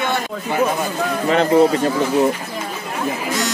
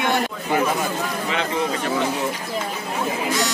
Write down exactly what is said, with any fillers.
Mana Bu, habisnya belum Bu?